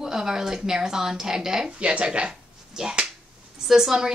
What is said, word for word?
of our like marathon tag day. Yeah, tag day. Yeah. So this one we're